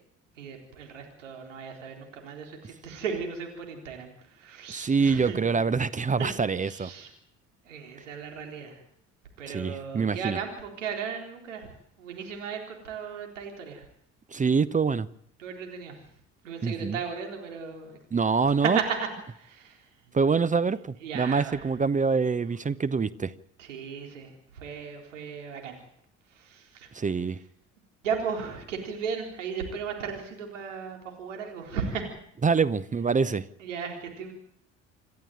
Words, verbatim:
Y el resto no vaya a saber nunca más de su existencia que no sea por Instagram. Sí, yo creo la verdad que va a pasar eso. Eh, esa es la realidad. Sí, me Pero queda imagino. acá, pues queda acá, Lucas. Buenísimo haber contado esta historia. Sí, todo bueno. Estuvo entretenido. Yo pensé que te Ujú. estaba corriendo, pero. No, no. Fue bueno saber, pues. Además ese Ya. como cambio de visión que tuviste. Sí, sí. Fue, fue bacán. Sí. Ya, pues, que estés bien. Ahí te espero más tardecito para jugar algo. Dale, pues, me parece. Ya, que estés